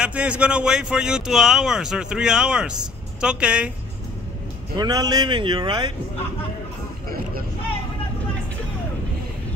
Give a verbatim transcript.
Captain is gonna wait for you two hours or three hours. It's okay. We're not leaving you, right?